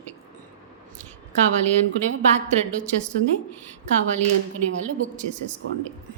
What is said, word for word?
కావాలి అనుకునే back thread వచ్చేస్తుంది, కావాలి అనుకునే వాళ్ళు బుక్ చేసేసుకోండి.